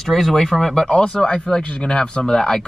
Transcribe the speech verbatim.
strays away from it, but also I feel like she's gonna have some of that iconic